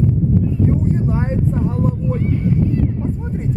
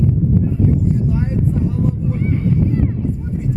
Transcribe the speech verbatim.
не угинается головой. Посмотрите.